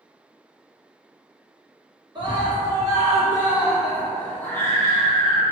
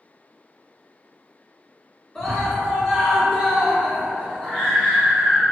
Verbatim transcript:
(no speech)